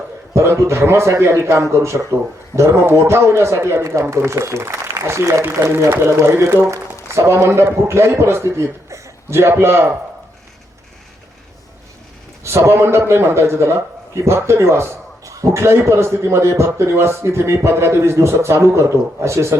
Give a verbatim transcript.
परंतु धर्मासाठी आम्ही काम करू शकतो, धर्म मोठा होण्यासाठी आम्ही काम करू शकतो अशी या ठिकाणी मी आपल्याला ग्वाही देतो. सभामंडप कुठल्याही परिस्थितीत जे आपला सभामंडप नाही म्हणता यायचं त्याला की भक्त निवास, कुठल्याही परिस्थितीमध्ये भक्त निवास इथे मी पंधरा ते वीस दिवसात चालू करतो असे